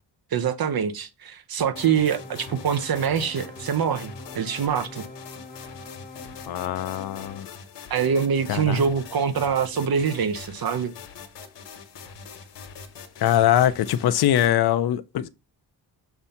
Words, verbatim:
Exatamente. Só que, tipo, quando você mexe, você morre. Eles te matam. Ah, Aí é meio que um caraca. jogo contra a sobrevivência, sabe? Caraca, tipo assim, é.